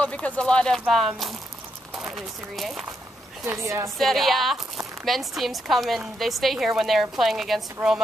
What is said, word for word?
Because a lot of um, what are they, Serie A? Serie A. Serie A men's teams come and they stay here when they're playing against Roma.